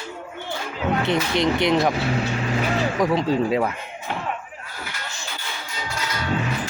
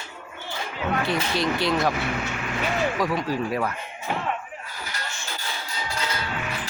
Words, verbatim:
เก่งเก่งเก่งครับโอ้ยผมอึ่งเลยว่ะ